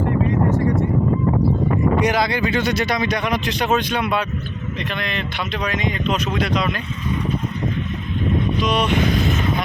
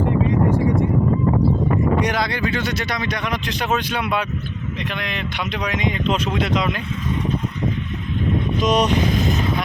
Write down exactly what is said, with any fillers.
সেই ব্রিজে এসে গেছি। এর আগের ভিডিওতে যেটা আমি দেখানোর চেষ্টা করেছিলাম, বাট এখানে থামতে পারিনি একটু অসুবিধার কারণে। তো